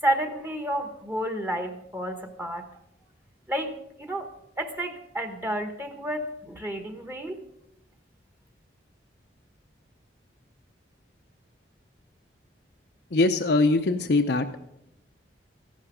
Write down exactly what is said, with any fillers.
suddenly your whole life falls apart. Like, you know, it's like adulting with training wheel. Yes, uh, you can say that.